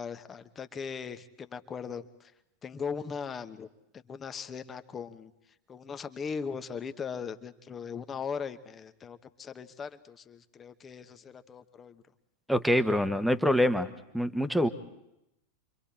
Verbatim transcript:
Ahorita que, que me acuerdo, tengo una, tengo una cena con, con unos amigos ahorita dentro de una hora y me tengo que empezar a estar, entonces creo que eso será todo por hoy, bro. Ok, bro, no, no hay problema. Mu- mucho gusto.